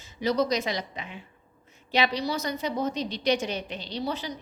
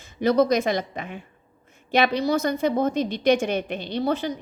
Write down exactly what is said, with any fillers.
लोगों को ऐसा लगता है कि आप इमोशन से बहुत ही डिटेच रहते हैं। इमोशन